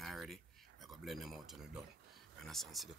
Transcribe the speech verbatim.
already. I got blend them out and we're done. You understand? See the